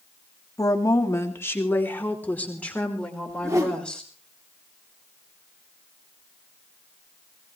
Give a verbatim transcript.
For a moment, she lay helpless and trembling on my breast.